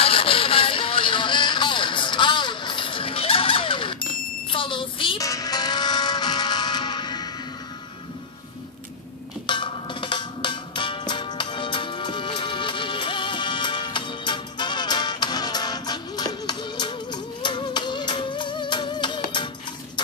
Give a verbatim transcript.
Follow the...